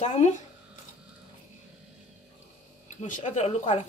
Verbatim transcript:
طعمه مش قادره اقول لكم على